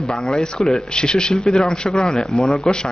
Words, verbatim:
বাংলা স্কুলের শিশু শিল্পীদের অংশগ্রহণে মনোজ্ঞ